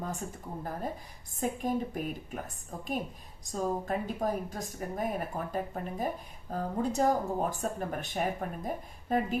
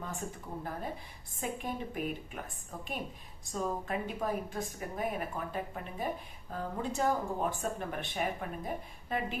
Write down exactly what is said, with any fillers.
மாசத்துக்கு உண்டான second paid class. Okay, so கண்டிப்பாக இன்ட்ரெஸ்ட் இருக்குங்க, என்னை காண்டாக்ட் பண்ணுங்கள். முடிஞ்சால் உங்கள் வாட்ஸ்அப் நம்பரை ஷேர் பண்ணுங்கள். நான்